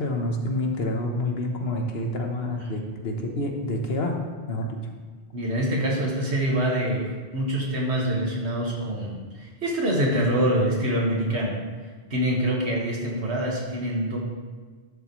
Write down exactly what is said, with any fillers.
pero no estoy muy enterado muy bien como de qué trama, de, de qué, de qué va, mejor dicho. Mira, en este caso, esta serie va de muchos temas relacionados con historias de terror o de estilo americano. Tienen, creo que hay diez temporadas y tienen do-